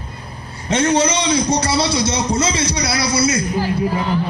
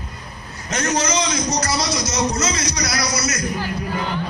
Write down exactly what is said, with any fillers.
ẹ̀yin wo ló mi kó ká mọ́tò jọ kò lómi tí ó dáná fún mi.